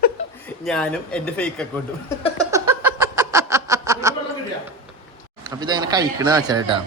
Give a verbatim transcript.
ഞാനും എന്റെ ഫേക്ക് അക്കൗണ്ടും. അപ്പൊ ഇതങ്ങനെ കഴിക്കണ വെച്ചാ